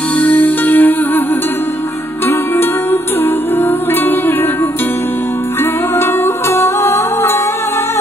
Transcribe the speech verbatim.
(no speech)